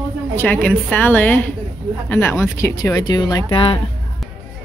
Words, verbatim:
Chicken salad, and that one's cute too. I do like that.